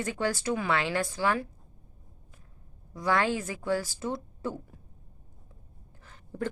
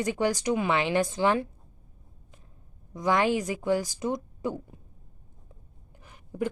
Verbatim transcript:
is equals to minus one, y is equals to two.